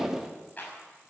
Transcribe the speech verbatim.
(no speech)